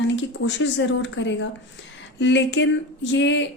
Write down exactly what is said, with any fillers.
की कोशिश ज़रूर करेगा, लेकिन ये